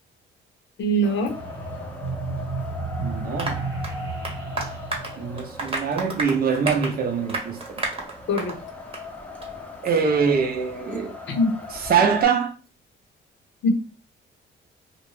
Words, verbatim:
No. No. No es un ave y no es mamífero, me dijiste. Correcto. Eh, salta.